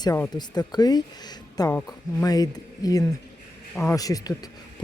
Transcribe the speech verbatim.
Ось такий. Так, made in... А, щось тут